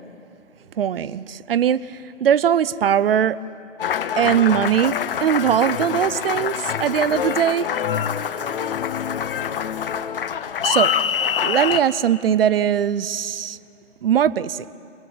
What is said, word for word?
point. I mean, there's always power and money involved in those things at the end of the day. So, let me ask something that is more basic.